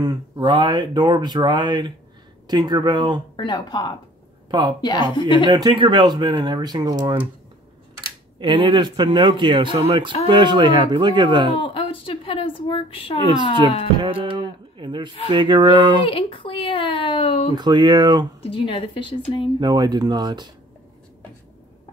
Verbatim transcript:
Ride, Dorbz Ride, Tinkerbell. Or no, Pop. Pop, yeah. Pop. Yeah, no, Tinkerbell's been in every single one. And it is Pinocchio, so I'm especially oh, happy. Look cool. at that. Oh, it's Geppetto's Workshop. It's Geppetto, and there's Figaro. Hey, and Cleo. And Cleo. Did you know the fish's name? No, I did not.